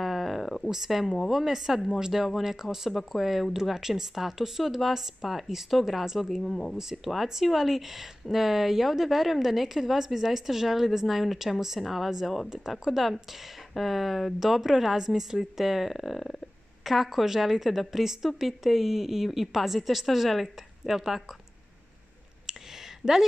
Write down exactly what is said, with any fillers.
u svemu ovome. Sad možda je ovo neka osoba koja je u drugačijem statusu od vas, pa iz tog razloga imamo ovu situaciju, ali ja ovdje verujem da neki od vas bi zaista želeli da znaju na čemu se nalaze ovdje. Tako da dobro razmislite kako želite da pristupite i, i, i pazite šta želite. Je li tako? Dalje